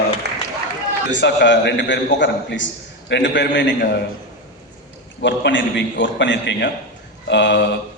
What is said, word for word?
பெருசாக ரெண்டு பேரும் போக்குறாங்க ப்ளீஸ் ரெண்டு பேருமே நீங்கள் ஒர்க் பண்ணியிருப்பீங்க ஒர்க் பண்ணியிருக்கீங்க